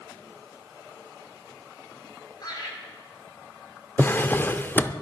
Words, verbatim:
(no speech)